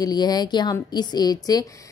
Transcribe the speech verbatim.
के लिए है कि हम इस एज से